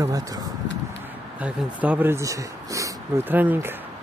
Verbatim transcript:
kilometrów. Tak więc dobry dzisiaj był trening.